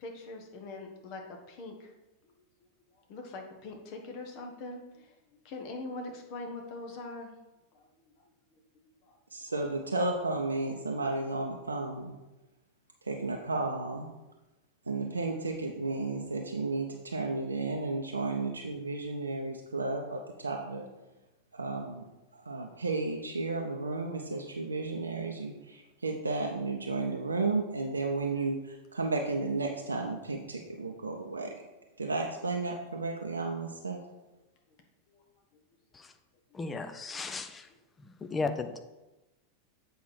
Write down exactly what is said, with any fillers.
pictures and then like a pink, looks like a pink ticket or something. Can anyone explain what those are? So the telephone means somebody's on the phone taking a call, and the pink ticket means that you need to turn it in and join the True Visionaries Club. At the top of the um, uh, page here of the room, it says True Visionaries. You hit that and you join the room, and then when you come back in the next time, the pink ticket will go away. Did I explain that correctly, Melissa? Yes. Yeah, the